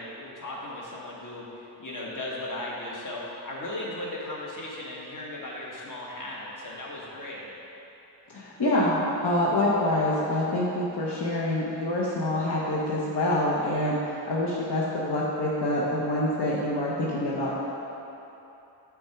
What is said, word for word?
You're talking with someone who, you know, does what I do. So I really enjoyed the conversation and hearing about your small habits. So that was great. Yeah, uh, likewise. Uh, thank you for sharing your small habits as well, and I wish you best of luck with the the ones that you are thinking about.